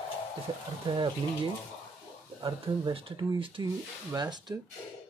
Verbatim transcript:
त्याचा अर्थ आहे आपली जे अर्थ वेस्ट टू ईस्ट वेस्ट